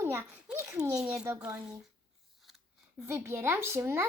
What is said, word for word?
konia. Nikt mnie nie dogoni. Wybieram się na